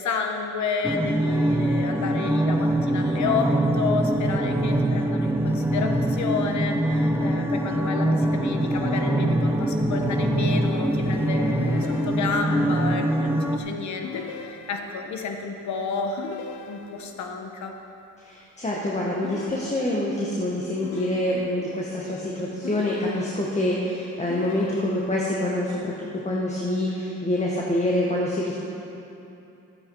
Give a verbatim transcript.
sangue, devi andare lì la mattina alle otto, sperare che ti prendano in considerazione, eh, poi quando vai alla visita medica magari il medico non ti ascolta nemmeno, non ti prende sotto gamba, eh, non ti dice niente. Ecco, mi sento un po', un po' stanca. Certo, guarda, mi dispiace moltissimo di sentire di questa sua situazione. Capisco che eh, momenti come questi, quando, soprattutto quando si viene a sapere, quando si